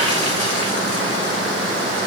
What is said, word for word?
(no speech)